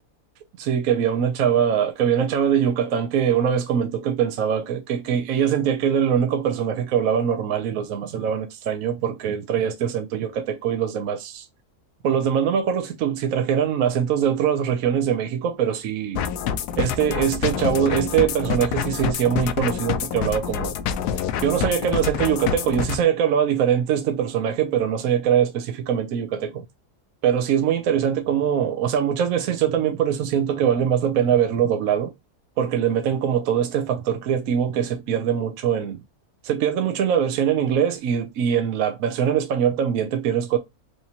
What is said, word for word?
Sí, que había una chava, que había una chava de Yucatán que una vez comentó que pensaba que, que, que ella sentía que él era el único personaje que hablaba normal y los demás hablaban extraño porque él traía este acento yucateco y los demás, pues los demás no me acuerdo si, tu- si trajeran acentos de otras regiones de México, pero sí, este, este chavo, este personaje sí se hacía muy conocido porque hablaba como, yo no sabía que era el acento yucateco, yo sí sabía que hablaba diferente este personaje, pero no sabía que era específicamente yucateco. Pero sí es muy interesante cómo, o sea, muchas veces yo también por eso siento que vale más la pena verlo doblado, porque le meten como todo este factor creativo que se pierde mucho en, se pierde mucho en la versión en inglés y, y en la versión en español también te pierdes co-